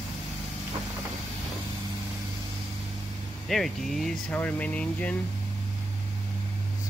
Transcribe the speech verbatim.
There it is, our main engine.